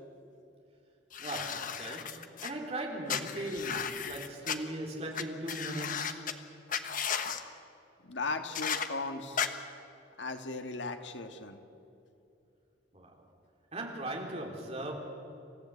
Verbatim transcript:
Wow, okay. And I tried meditating, like staying slept in two minutes. That still counts as a relaxation. Wow. And I'm trying to observe